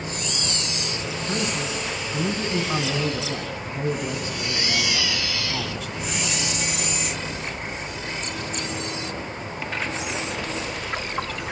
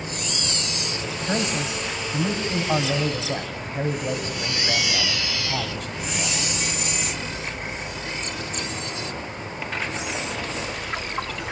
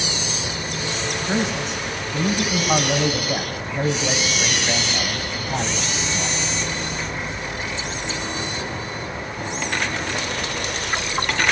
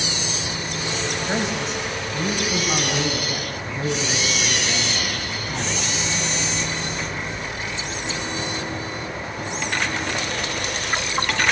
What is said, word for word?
For instance, the newspaper found very cassette, very great great grandfather had one.